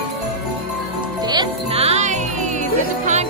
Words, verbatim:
It's nice. Get the pancake.